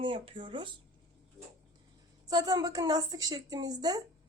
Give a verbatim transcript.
yapıyoruz. Zaten bakın lastik şeklimizde